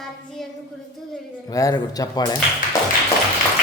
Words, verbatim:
Very good, ಚಪ್ಪಾಳೆ.